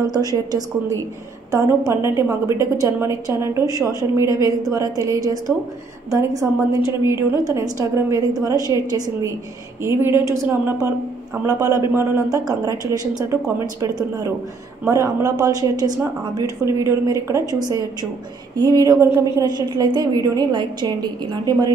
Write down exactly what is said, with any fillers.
తో షేర్ చేసుకుంది. తాను పన్నంటి మగబిడ్డకు జన్మనిచ్చానంటూ సోషల్ మీడియా వేదిక ద్వారా తెలియజేస్తూ దానికి సంబంధించిన వీడియోను తన ఇన్స్టాగ్రామ్ వేదిక ద్వారా షేర్ చేసింది. ఈ వీడియో చూసిన అమలాపాల్ అమలాపాల్ అభిమానులంతా కంగ్రాచులేషన్స్ అంటూ కామెంట్స్ పెడుతున్నారు. మరి అమలాపాల్ షేర్ చేసిన ఆ బ్యూటిఫుల్ వీడియోని మీరు ఇక్కడ చూసేయచ్చు. ఈ వీడియో కనుక మీకు నచ్చినట్లయితే వీడియోని లైక్ చేయండి. ఇలాంటి మరి